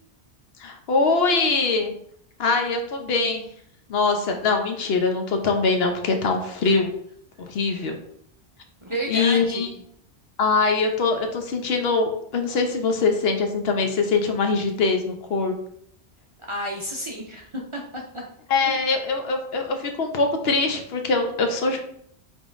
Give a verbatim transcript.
Oi! Ai, eu tô bem. Nossa, não, mentira, eu não tô tão bem não, porque tá um frio horrível. E Verdade. ai, eu tô, eu tô sentindo, eu não sei se você sente assim também, você sente uma rigidez no corpo. Ah, isso sim. É, eu, eu, eu, eu eu fico um pouco triste porque eu, eu sou